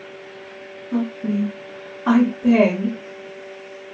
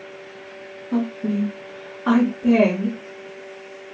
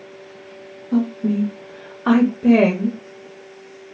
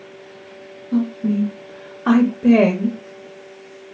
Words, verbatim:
Help me, I beg.